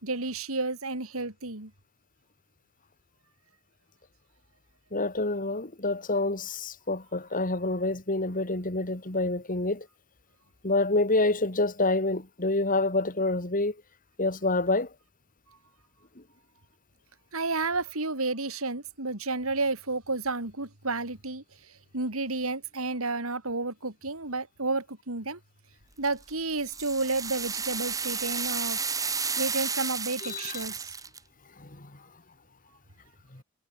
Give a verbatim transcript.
delicious and healthy. Ratatouille, that sounds perfect. I have always been a bit intimidated by making it, but maybe I should just dive in. Do you have a particular recipe you swear by? I have a few variations, but generally I focus on good quality ingredients and uh, not overcooking, but overcooking them. The key is to let the vegetables retain of retain some of their textures.